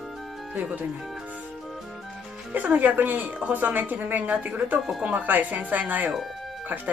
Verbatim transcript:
ということになります。でその逆に細め切り目になってくるとこう細かい繊細な絵を描きたい